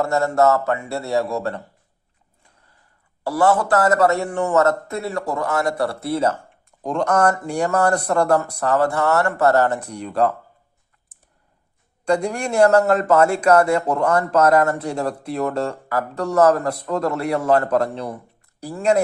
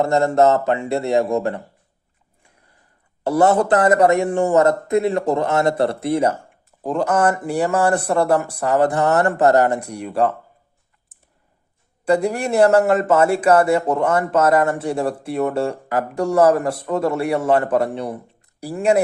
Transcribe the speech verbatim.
പറഞ്ഞാൽ എന്താ? പണ്ഡിത ഏകോപനം. അല്ലാഹു തആല പറയുന്നു, വറത്തിലിൽ ഖുർആന തർത്തീല, ഖുർആൻ നിയമാനുസൃതം സാവധാനം പാരായണം ചെയ്യുക. തജ്വീദ് നിയമങ്ങൾ പാലിക്കാതെ ഖുർആൻ പാരായണം ചെയ്ത വ്യക്തിയോട് അബ്ദുല്ലാഹ് ബിൻ മസ്ഊദ് റളിയല്ലാഹു അൻഹു പറഞ്ഞു, ഇങ്ങനെ